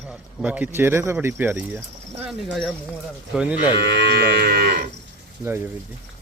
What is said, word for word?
ਬਾਕੀ ਚਿਹਰੇ ਤਾਂ ਬੜੀ ਪਿਆਰੀ ਆ। ਨਿਗਾਹ ਜਾ ਮੂੰਹ ਇਹਦਾ ਕੋਈ ਨਹੀਂ ਲੈ ਜਾ ਲੈ ਜਾ ਵੀਰ ਜੀ।